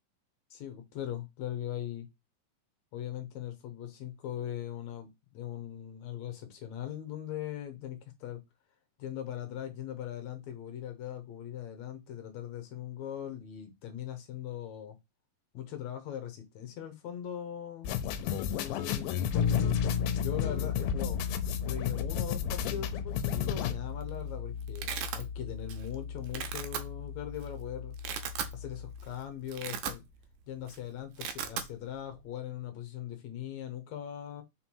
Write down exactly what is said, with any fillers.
Sí, pues claro, claro que va ahí. Obviamente en el fútbol cinco es una, es un, algo excepcional donde tenés que estar yendo para atrás, yendo para adelante, cubrir acá, cubrir adelante, tratar de hacer un gol y termina siendo mucho trabajo de resistencia en el fondo. El... Yo la verdad he jugado creo que uno o dos partidos de fútbol cinco y nada más la verdad porque hay que tener mucho, mucho cardio para poder hacer esos cambios yendo hacia adelante, hacia, hacia atrás, jugar en una posición definida, nunca va.